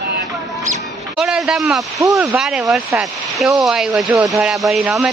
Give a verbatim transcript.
ખોડલધામમાં ફૂલ ભારે વરસાદ કેવો આવ્યો જો ધડાબડીનો. અમે